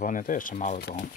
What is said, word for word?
Вони теж ще мали того.